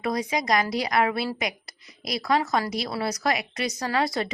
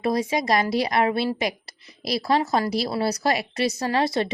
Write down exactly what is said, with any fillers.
হৈছে গান্ধী আৰউইন পেক্ট। এইখন সন্ধি ঊনৈছশ একত্ৰিছ চনৰ চৈধ্য